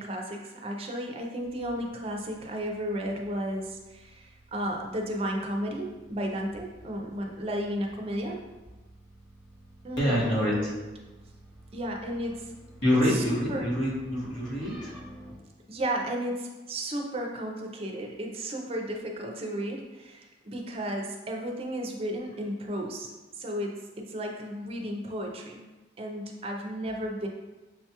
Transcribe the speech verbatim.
classics. Actually, I think the only classic I ever read was uh, The Divine Comedy by Dante, or well, La Divina Comedia. Yeah, I know it. Yeah, and it's You it's read? You read? You super, read? You, you read it? yeah, and it's super complicated. It's super difficult to read because everything is written in prose. So it's it's like reading poetry. And I've never been